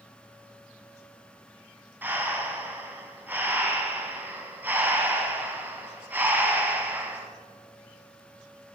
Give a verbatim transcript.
(no speech)